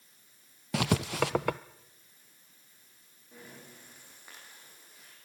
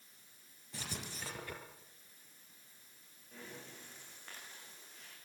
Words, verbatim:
(no speech)